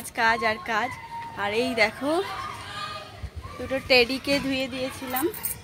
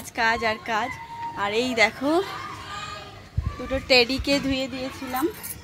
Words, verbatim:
কাজ আর কাজ। আর এই দেখো দুটো টেডিকে ধুয়ে দিয়েছিলাম।